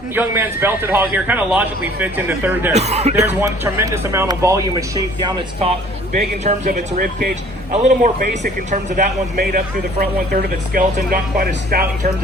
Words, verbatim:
Young man's belted hog here kind of logically fits into third there. There's one tremendous amount of volume and shape down its top, big in terms of its rib cage, a little more basic in terms of that one's made up through the front one third of its skeleton, not quite as stout in terms of